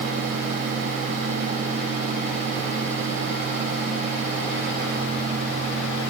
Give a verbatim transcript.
(no speech)